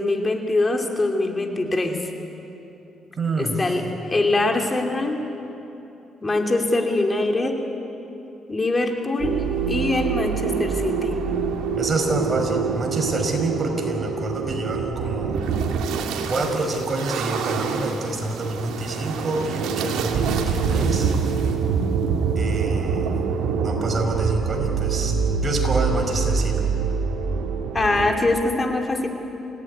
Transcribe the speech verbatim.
dos mil veintidós a dos mil veintitrés. Mm. Está el, el Arsenal, Manchester United, Liverpool y el Manchester City. Esa está fácil. Manchester City porque me acuerdo que llevan como cuatro o cinco años seguidos ganando, entonces estamos en dos mil veinticinco y dos mil veintitrés. Eh, no pasamos de cinco años, entonces yo escojo el Manchester City. Ah, sí, es que está muy fácil.